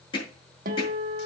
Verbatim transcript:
(no speech)